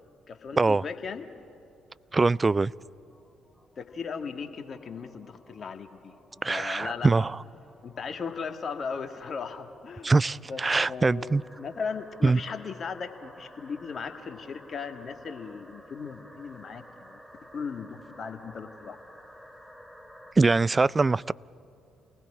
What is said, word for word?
كفرونت اه وباك يعني. فرونت وباك. ده كتير قوي، ليه كده كمية الضغط اللي عليك دي؟ ده لا لا ما انت عايش ورك لايف صعب قوي الصراحة. بس مثلا مم. مفيش حد يساعدك، مفيش كوليجز معاك في الشركة، الناس المفروض الموظفين اللي معاك كل الضغط عليك انت بس لوحدك. يعني ساعات لما احتاج